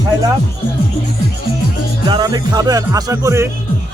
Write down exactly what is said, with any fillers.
খাইলাম। যারা আমি খাবেন আশা করি